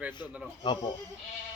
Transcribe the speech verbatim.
Red doon, ano? Opo.